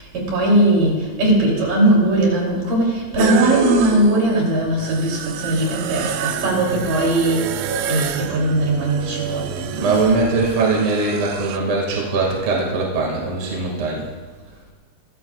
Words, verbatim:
E poi, ripeto, l'anguria, l'angu- come pranzare con un'anguria è una, una soddisfazione gigantesca, salvo che poi, e che poi devo andare in bagno dieci volte. Ma vuoi mettere a fare gli arena con una bella cioccolata calda con la panna quando si in montagna?